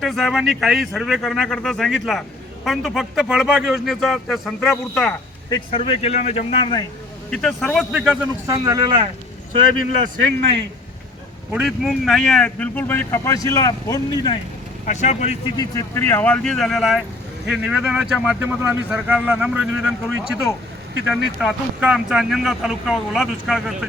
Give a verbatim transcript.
Doctor साहेबांनी काही सर्वे करण्याकरता सांगितला, परंतु फक्त फळबाग योजनेचा त्या संत्र्यापुरता एक सर्वे केल्याने जमणार नाही। इथं सर्वच पिकाचं नुकसान झालेलं आहे। सोयाबीनला शेंग नाही, उडीद मूग नाही आहेत, बिलकुल म्हणजे कपाशीला फोडणी नाही, अशा परिस्थितीत शेतकरी हवालदिल झालेला आहे। हे निवेदनाच्या माध्यमातून आम्ही सरकारला नम्र निवेदन करू इच्छितो की त्यांनी तात्काळ आमचा अंजनगाव तालुका ओला दुष्काळग्रस्त